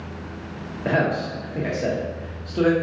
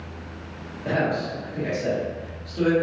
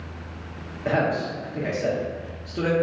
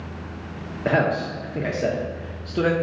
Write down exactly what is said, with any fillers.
The house, I think I said it, stood at